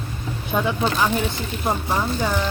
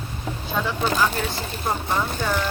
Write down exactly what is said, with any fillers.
Shoutout po ang Angeles City, Pampanga.